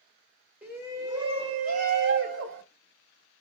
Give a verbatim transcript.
(no speech)